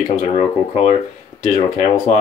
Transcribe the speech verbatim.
It comes in real cool color, digital camouflage.